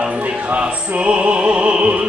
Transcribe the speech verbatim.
An die Kastel